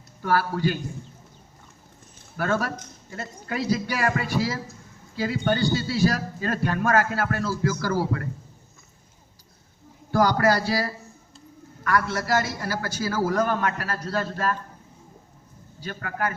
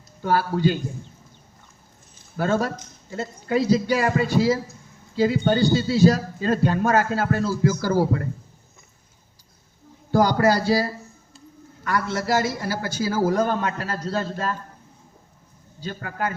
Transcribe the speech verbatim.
તો આગ બુઝાઈ જાય. બરાબર? એટલે કઈ જગ્યાએ આપણે છીએ, કેવી પરિસ્થિતિ છે, એને ધ્યાનમાં રાખીને આપણે એનો ઉપયોગ કરવો પડે. તો આપણે આજે આગ લગાડી અને પછી એને ઓલવવા માટેના જુદા જુદા જે પ્રકાર